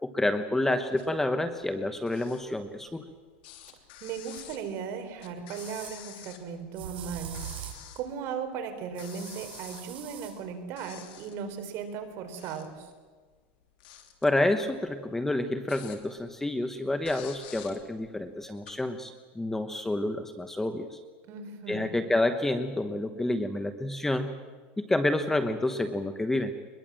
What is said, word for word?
o crear un collage de palabras y hablar sobre la emoción que surge. Me gusta la idea de dejar palabras o fragmento a mano. ¿Cómo hago para que realmente ayuden a conectar y no se sientan forzados? Para eso te recomiendo elegir fragmentos sencillos y variados que abarquen diferentes emociones, no solo las más obvias. Ujú. Deja que cada quien tome lo que le llame la atención y cambia los fragmentos según lo que viven.